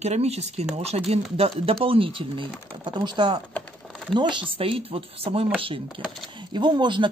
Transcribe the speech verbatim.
керамический нож, один до, дополнительный, потому что нож стоит вот в самой машинке. Его можно